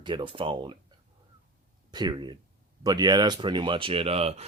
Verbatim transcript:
get a phone, period. But yeah, that's pretty much it. Uh,